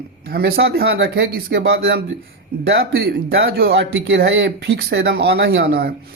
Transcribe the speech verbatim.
हमेशा ध्यान रखें कि इसके बाद एकदम द द जो आर्टिकल है ये फिक्स एकदम आना ही आना है।